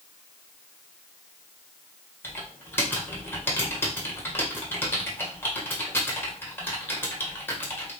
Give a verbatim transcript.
(no speech)